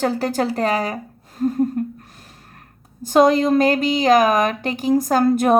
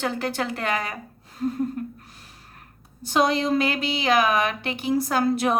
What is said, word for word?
चलते चलते आया. So you may be uh, taking some job